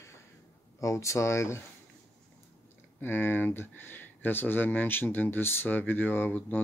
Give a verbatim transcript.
outside. And yes, as I mentioned in this uh, video, I would not